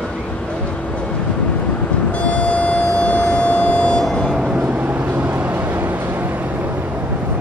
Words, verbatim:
(no speech)